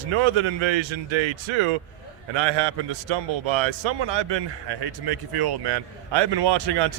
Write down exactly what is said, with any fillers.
Northern Invasion Day two, and I happened to stumble by someone I've been, I hate to make you feel old, man, I've been watching on